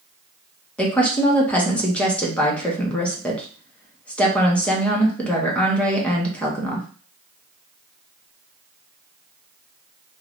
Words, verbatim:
They question all the peasants suggested by Trifon Borisovich, Stepan and Semyon, the driver Andrei, and Kalganov.